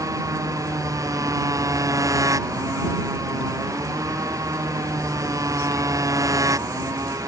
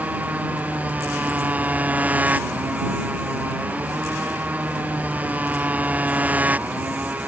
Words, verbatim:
(no speech)